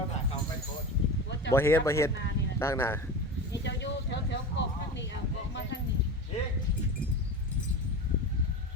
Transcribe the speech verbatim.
บ่เฮ็ดบ่เฮ็ดทางหน้านี่เจ้าอยู่แถวๆกบทางนี้เอากบมาทางนี้